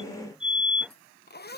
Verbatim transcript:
(no speech)